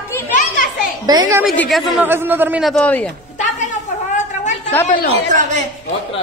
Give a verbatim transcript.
Aquí, véngase. Venga, Miki, que eso no, eso no termina todavía. Tápenlo, por favor, otra vuelta. Tápenlo. Otra vez. Otra vez.